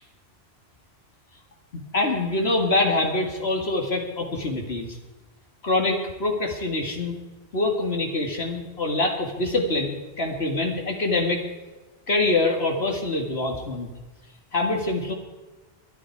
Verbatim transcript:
And you know, bad habits also affect opportunities. Chronic procrastination, poor communication, or lack of discipline can prevent academic, career, or personal advancement. Habits influence